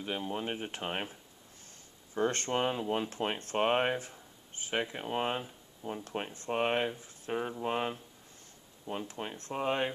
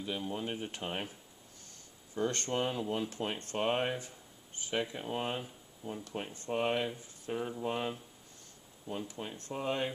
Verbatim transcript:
them one at a time. First one, one point five, second one, one point five, third one, one point five.